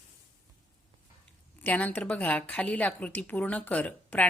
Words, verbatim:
त्यानंतर बघा, खालील आकृती पूर्ण कर. प्राणी